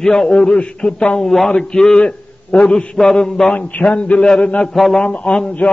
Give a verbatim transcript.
Ya oruç tutan var ki, oruçlarından kendilerine kalan ancak